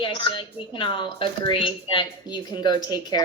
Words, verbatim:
I feel like we can all agree that you can go take care